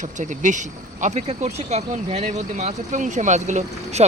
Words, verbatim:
সবচাইতে বেশি অপেক্ষা করছে কখন ভ্যানের মধ্যে মাছ উঠবে এবং সে মাছগুলো